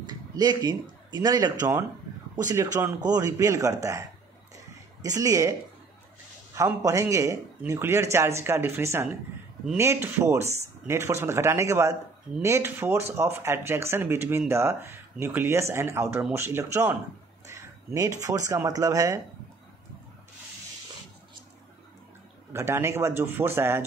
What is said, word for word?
लेकिन inner electron उस electron को रिपेल करता है। इसलिए हम पढ़ेंगे न्यूक्लियर चार्ज का definition. Net force, net force मतलब घटाने के बाद net force of attraction between the nucleus and outer most electron. Net force का मतलब है घटाने के बाद जो फोर्स आया